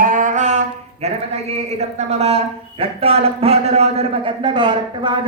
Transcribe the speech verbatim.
गणपतये इदं नमः रक्तालम्भोदरोदर्मगन्धगोरक्तवाद